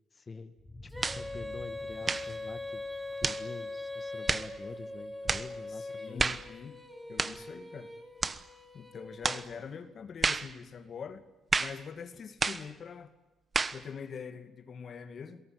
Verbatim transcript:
Sim, tipo, tabelou, entre aspas, lá que teriam os, os trabalhadores da empresa lá Sim, também. sim. Eu vi isso aí, cara. Então já, já era meio cabreiro assim com isso agora. Mas eu vou até assistir esse filme aí pra, pra ter uma ideia de, de como é mesmo.